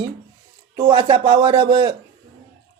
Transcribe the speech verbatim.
तो असा पॉवर अब